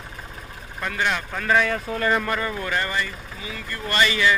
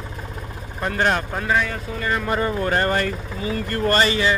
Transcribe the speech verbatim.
पंद्रह पंद्रह या सोलह नंबर पे हो रहा है भाई। मूंग की बुआई है।